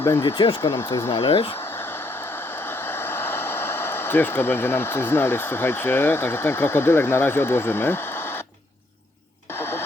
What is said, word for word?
Będzie ciężko nam coś znaleźć. Ciężko będzie nam coś znaleźć, słuchajcie. Także ten krokodylek na razie odłożymy.